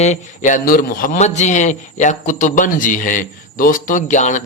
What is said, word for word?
या नूर मोहम्मद जी हैं या कुतुबन जी हैं। दोस्तों ज्ञान